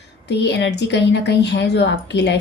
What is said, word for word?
तो ये एनर्जी कहीं ना कहीं है जो आपकी लाइफ